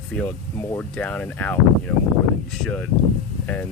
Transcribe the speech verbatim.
feel more down and out, you know, more than you should. And